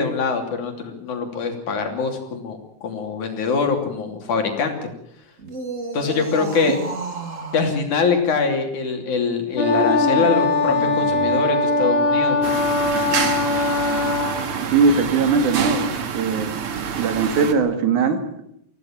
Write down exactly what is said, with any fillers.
de un lado, pero no, te, no lo puedes pagar vos como, como vendedor o como fabricante. Entonces yo creo que, que al final le cae el, el, el arancel a los propios consumidores de Estados Unidos. Sí, efectivamente, ¿no? Eh, el arancel al final